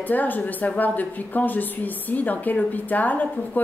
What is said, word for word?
Je veux savoir depuis quand je suis ici, dans quel hôpital, pourquoi